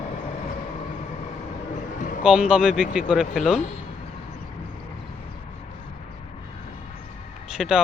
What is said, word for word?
কম দামে বিক্রি করে ফেলুন, সেটা